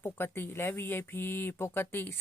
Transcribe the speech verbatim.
ปกติและ วี ไอ พี ปกติ